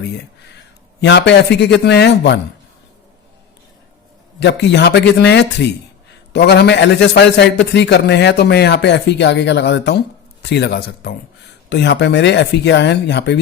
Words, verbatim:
रही है। यहां पे एफ ई के कितने हैं, वन, जबकि यहां पे कितने हैं, थ्री। तो अगर हमें एलएचएस फाइल साइड पे थ्री करने हैं तो मैं यहां पे एफ ई के आगे क्या लगा देता हूं, थ्री लगा सकता हूं। तो यहां पे मेरे एफ ई के आयन यहां पे भी